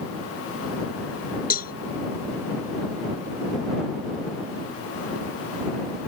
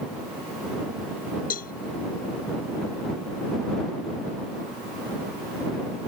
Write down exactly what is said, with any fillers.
(no speech)